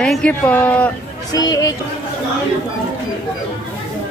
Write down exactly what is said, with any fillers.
Thank you po. C H